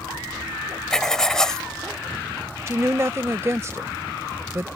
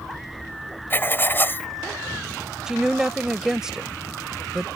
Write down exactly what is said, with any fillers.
He knew nothing against it, but